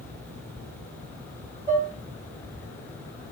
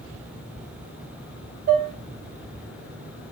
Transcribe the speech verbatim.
(no speech)